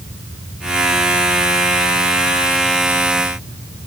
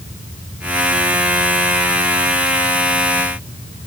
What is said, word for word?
(no speech)